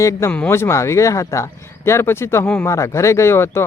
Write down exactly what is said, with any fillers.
એકદમ મોજમાં આવી ગયા હતા. ત્યાર પછી તો હું મારા ઘરે ગયો હતો